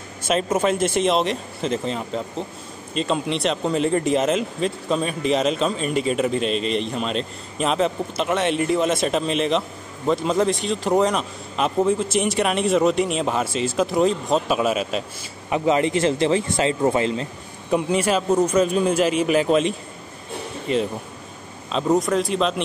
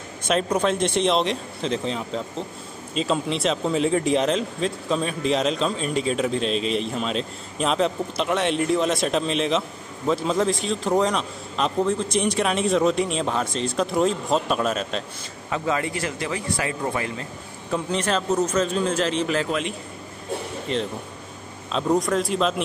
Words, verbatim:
Side profile जैसे ही आओगे तो देखो यहाँ पे आपको ये कंपनी से आपको मिलेगी D R L with come D R L come indicator भी रहेगा। यही हमारे यहाँ पे आपको तगड़ा एल ई डी वाला सेटअप मिलेगा। बहुत मतलब इसकी जो थ्रो है ना, आपको भी कुछ चेंज कराने की ज़रूरत ही नहीं है बाहर से, इसका थ्रो ही बहुत तगड़ा रहता है। अब गाड़ी की चलते हैं भाई साइड प्रोफाइल में। कंपनी से आपको रूफ रेल्स भी मिल जा रही है ब्लैक वाली, ये देखो। अब रूफ रेल्स की बात